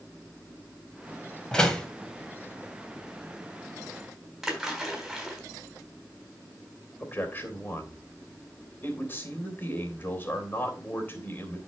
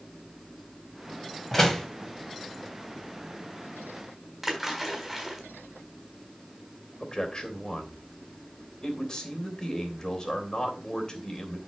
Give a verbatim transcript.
Objection one. It would seem that the angels are not more to the